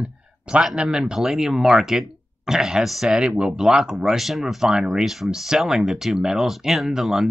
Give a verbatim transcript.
Platinum and Palladium Market has said it will block Russian refineries from selling the two metals in the London